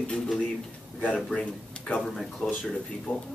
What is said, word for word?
I do believe we've got to bring government closer to people.